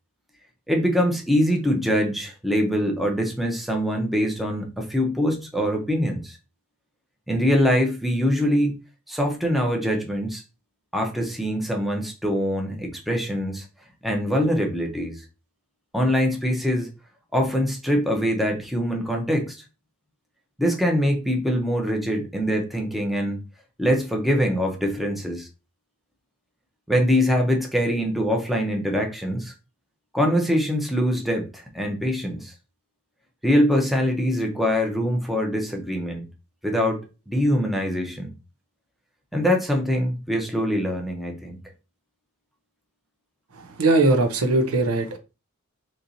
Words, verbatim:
It becomes easy to judge, label, or dismiss someone based on a few posts or opinions. In real life, we usually soften our judgments after seeing someone's tone, expressions, and vulnerabilities. Online spaces often strip away that human context. This can make people more rigid in their thinking and less forgiving of differences. When these habits carry into offline interactions, conversations lose depth and patience. Real personalities require room for disagreement without dehumanization. And that's something we're slowly learning, I think. Yeah, you're absolutely right.